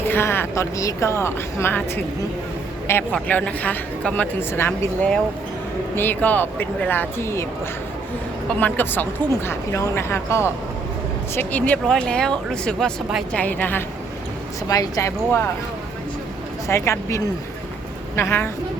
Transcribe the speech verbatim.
ค่ะตอนนี้ก็มาถึงแอร์พอร์ตแล้วนะคะก็มาถึงสนามบินแล้วนี่ก็เป็นเวลาที่ประมาณเกือบสองทุ่มค่ะพี่น้องนะคะก็เช็คอินเรียบร้อยแล้วรู้สึกว่าสบายใจนะคะสบายใจเพราะว่าสายการบินนะคะ